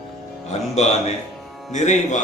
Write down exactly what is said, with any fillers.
அன்பான நிறைவான